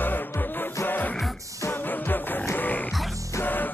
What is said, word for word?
(no speech)